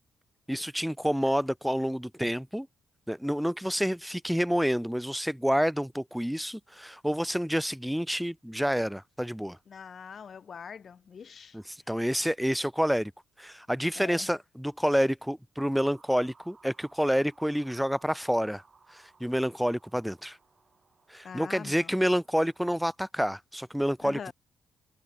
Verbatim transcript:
Isso te incomoda co- ao longo do tempo, né? Não, não que você fique remoendo, mas você guarda um pouco isso, ou você no dia seguinte já era, tá de boa. Não, eu guardo. Vixe. Então esse, é- esse é o colérico. A É. diferença do colérico pro melancólico é que o colérico ele joga pra fora e o melancólico pra dentro. Não quer Ah, dizer que o não. melancólico não vai atacar, só que o melancólico Aham.